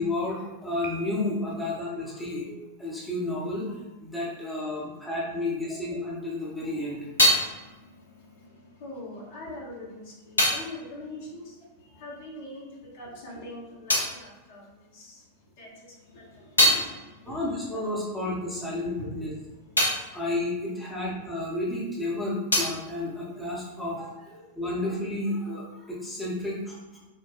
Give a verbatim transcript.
about a new Agatha Christie S Q novel that uh, had me guessing until the very end. Oh, I love the mystery. Any recommendations? Have been meaning to pick up something light after this tense battle. Oh, this one was called The Silent Witness. I it had a really clever plot and a cast of wonderfully uh, eccentric